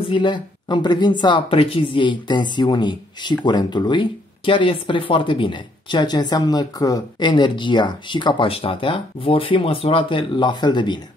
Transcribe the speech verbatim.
zile, în privința preciziei tensiunii și curentului, chiar e spre foarte bine, ceea ce înseamnă că energia și capacitatea vor fi măsurate la fel de bine.